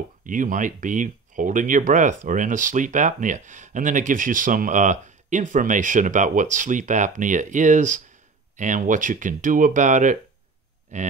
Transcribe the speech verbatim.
you might be holding your breath or in a sleep apnea. And then it gives you some uh, information about what sleep apnea is and what you can do about it.